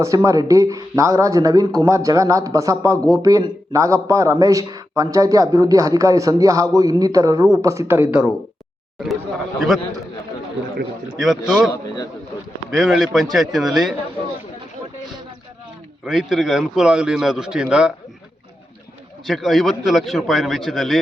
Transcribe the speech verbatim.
ನರಸಿಂಹಾರೆಡ್ಡಿ, ನಾಗರಾಜ್, ನವೀನ್ ಕುಮಾರ್, ಜಗನ್ನಾಥ್, ಬಸಪ್ಪ, ಗೋಪಿ, ನಾಗಪ್ಪ, ರಮೇಶ್, ಪಂಚಾಯಿತಿ ಅಭಿವೃದ್ಧಿ ಅಧಿಕಾರಿ ಸಂಧ್ಯಾ ಹಾಗೂ ಇನ್ನಿತರರು ಉಪಸ್ಥಿತರಿದ್ದರು. ಇವತ್ತು ಇವತ್ತು ಬೇವನಹಳ್ಳಿ ಪಂಚಾಯತಿನಲ್ಲಿ ರೈತರಿಗೆ ಅನುಕೂಲ ಆಗಲಿ ಅನ್ನೋ ದೃಷ್ಟಿಯಿಂದ ಚೆಕ್ ಐವತ್ತು ಲಕ್ಷ ರೂಪಾಯಿನ ವೆಚ್ಚದಲ್ಲಿ